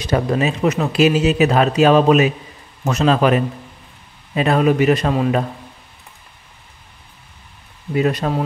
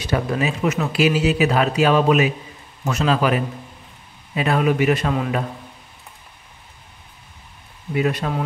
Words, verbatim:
খ্রিস্টাব্দ। নেক্সট প্রশ্ন, কে নিজেকে ধারতি আবা বলে ঘোষণা করেন? এটা হলো বিরসা মুন্ডা। বিরসা মুন্ডা